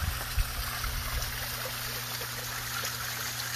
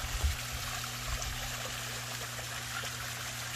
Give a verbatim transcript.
(no speech)